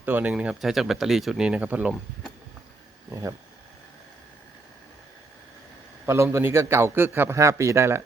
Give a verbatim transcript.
ตัวหนึ่งนะครับใช้จากแบตเตอรี่ชุดนี้นะครับพัดลมนี่ครับพัดลมตัวนี้ก็เก่ากึกครับห้าปีได้แล้ว